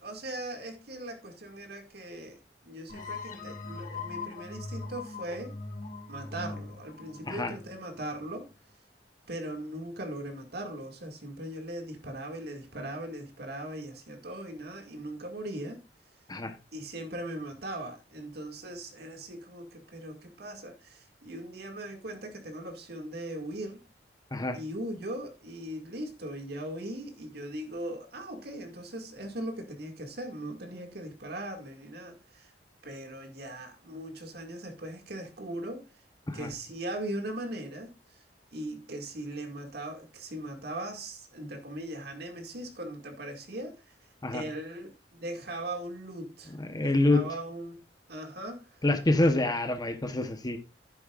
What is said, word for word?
O sea, es que la cuestión era que yo siempre que mi primer instinto fue matarlo. Al principio Ajá. intenté matarlo, pero nunca logré matarlo. O sea, siempre yo le disparaba y le disparaba y le disparaba y hacía todo y nada y nunca moría. Ajá. Y siempre me mataba. Entonces era así como que, pero ¿qué pasa? Y un día me doy cuenta que tengo la opción de huir. Ajá. Y huyo y listo, y ya huí y yo digo, ah, ok, entonces eso es lo que tenía que hacer, no tenía que dispararle ni nada. Pero ya muchos años después es que descubro Ajá. que sí había una manera y que si le mataba, que si matabas, entre comillas, a Némesis cuando te aparecía, Ajá. él dejaba un loot. El loot. Dejaba un, ajá. Las piezas de arma y cosas así.